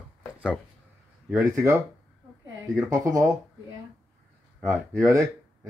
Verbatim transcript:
So, you ready to go? Okay. You gonna puff them all? Yeah. All right, you ready?